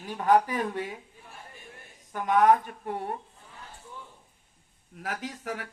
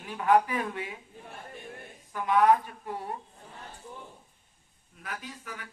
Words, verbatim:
निभाते हुए समाज को नदी सन